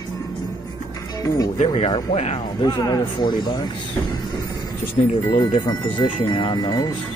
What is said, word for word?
Ooh, there we are. Wow, there's another forty bucks. Just needed a little different positioning on those.